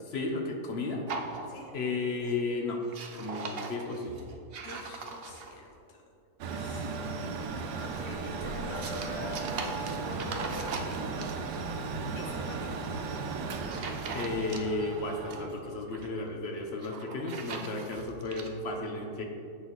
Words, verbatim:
Sí, lo que comida. Sí. Eh, no, como diez por ciento. Eh, pues, tanto cosas muy generales deberían ser más pequeñas, no te va a quedar súper fácil de